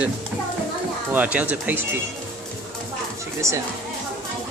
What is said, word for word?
Wow, gelato pastry. Check this out.